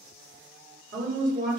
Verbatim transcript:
Ellen was watching